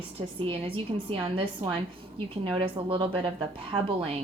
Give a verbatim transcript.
to see. And as you can see on this one, you can notice a little bit of the pebbling